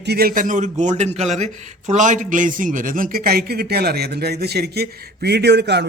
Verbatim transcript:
Material തന്നെ ഒരു golden colour ഫുള്ളായിട്ട് ഗ്ലേസിങ് വരും. നിങ്ങൾക്ക് കൈക്ക് കിട്ടിയാൽ അറിയാം. ഇതിൻ്റെ ഇത് ശരിക്കും വീഡിയോയിൽ കാണും.